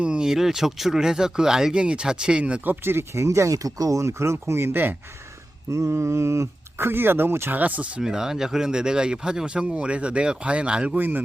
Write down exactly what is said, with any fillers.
알갱이를 적출을 해서 그 알갱이 자체에 있는 껍질이 굉장히 두꺼운 그런 콩인데 음, 크기가 너무 작았었습니다. 그런데 내가 이게 파종을 성공을 해서 내가 과연 알고 있는